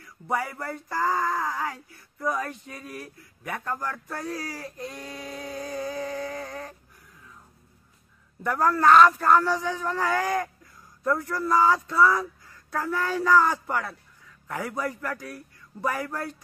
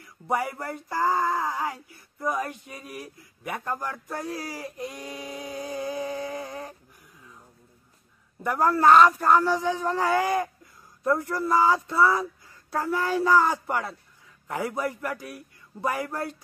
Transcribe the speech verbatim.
by by ताई कशीरी দেখা बरतली दबन नाच खाना से बना है तो उसको नाच खान कन्या नाच पड़क कहीं बज बैठी बाई बाई